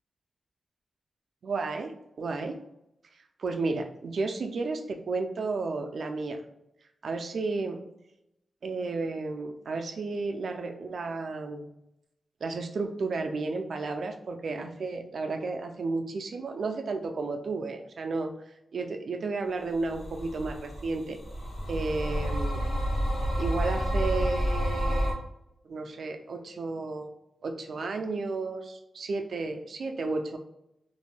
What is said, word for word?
Guay, guay. Pues mira, yo si quieres te cuento la mía. A ver si, eh, a ver si la, re- la- las estructurar bien en palabras, porque hace, la verdad que hace muchísimo, no hace tanto como tú, ¿eh? O sea, no, yo te, yo te voy a hablar de una un poquito más reciente. Eh, igual hace, no sé, ocho, ocho años, siete, siete u ocho.